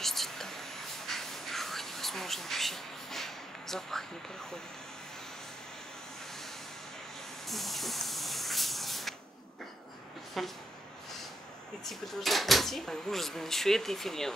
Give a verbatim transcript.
Чистить там. Фух, невозможно вообще. Запах не проходит. И типа должна прийти. Ужас, блин, еще этой фигня.